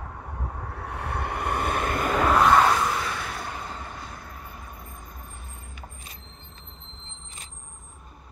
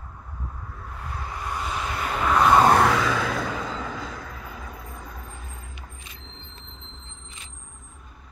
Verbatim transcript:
(no speech)